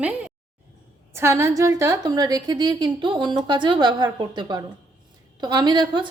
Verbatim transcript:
ছানার জলটা তোমরা রেখে দিয়ে কিন্তু অন্য কাজেও ব্যবহার করতে পারো। তো আমি দেখো